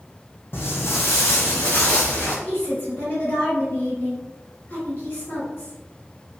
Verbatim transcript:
He sits with them in the garden in the evening. I think he smokes.